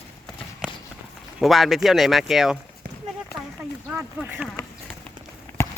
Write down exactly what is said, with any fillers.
เมื่อวานไปเที่ยวไหนมาแก้วไม่ได้ไปค่ะอยู่บ้านปวดขา